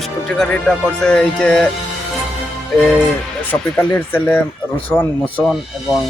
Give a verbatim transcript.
কুটিকারিটা করছে এই যে শফিক আলীর ছেলে রোশন মোশন এবং